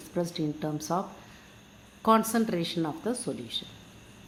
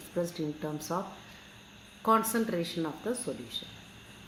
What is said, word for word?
expressed in terms of concentration of the solution.